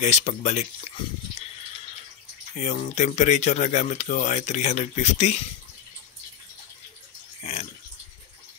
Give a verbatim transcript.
guys pagbalik. Yung temperature na gamit ko ay three hundred fifty. Ayan.